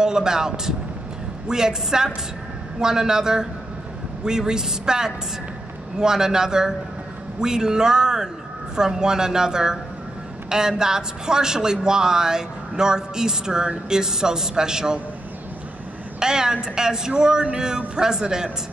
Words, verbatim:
all about. We accept one another. We respect one another. We learn from one another. And that's partially why Northeastern is so special. And as your new president,